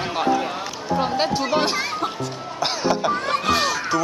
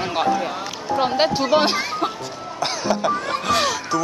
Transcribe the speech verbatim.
것 같아요. 그런데 두 번 두